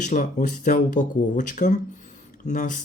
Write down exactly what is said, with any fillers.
Вийшла ось ця упаковочка. У нас